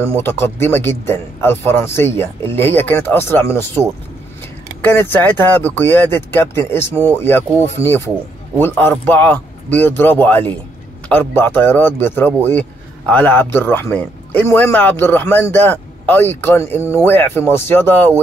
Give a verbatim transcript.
المتقدمة جدا الفرنسية اللي هي كانت أسرع من الصوت، كانت ساعتها بقيادة كابتن اسمه ياكوف نيفو، والأربعة بيضربوا عليه، أربع طيارات بيضربوا إيه على عبد الرحمن. المهم عبد الرحمن ده أيقن إنه وقع في مصيدة